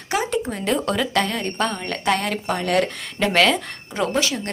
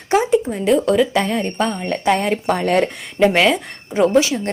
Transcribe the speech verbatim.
கார்த்திக் வந்து ஒரு தயாரிப்பாளர் தயாரிப்பாளர் நம்ம ரோபோ சங்கர்